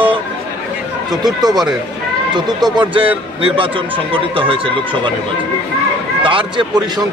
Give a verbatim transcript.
চতুর্থবারের চতুর্থ পর্যায়ের নির্বাচন সংগঠিত হয়েছে লোকসভা নির্বাচন, তার যে পরিসংখ্যান